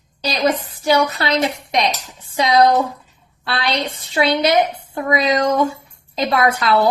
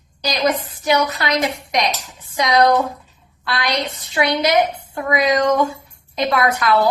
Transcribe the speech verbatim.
it was still kind of thick. So I strained it through a bar towel.